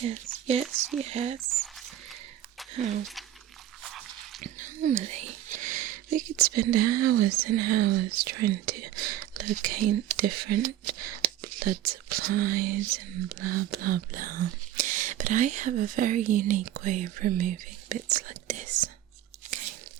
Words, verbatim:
Yes, yes, yes. Oh, normally we could spend hours and hours trying to locate different blood supplies and blah blah blah. But I have a very unique way of removing bits like this. Okay.